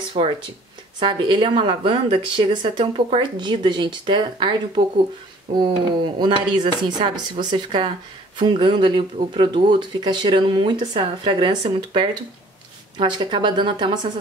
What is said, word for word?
forte, sabe? Ele é uma lavanda que chega a ser até um pouco ardida, gente. Até arde um pouco o, o nariz, assim, sabe? Se você ficar fungando ali o, o produto, ficar cheirando muito essa fragrância muito perto, eu acho que acaba dando até uma sensação